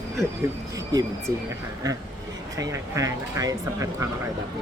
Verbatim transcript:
อิ่มจริงนะคะใครอยากทานนะคะสัมผัสความอร่อยแบบนี้